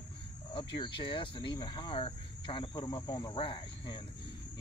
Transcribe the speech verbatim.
up to your chest and even higher, trying to put them up on the rack. And